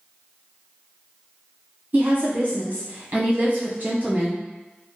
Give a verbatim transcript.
He has a business, and he lives with gentlemen.